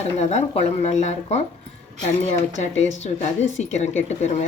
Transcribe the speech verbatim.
இருந்தால் தான் குழம்பு நல்லாயிருக்கும். தண்ணியாக வச்சா டேஸ்ட் இருக்காது, சீக்கிரம் கெட்டு போயிடும்.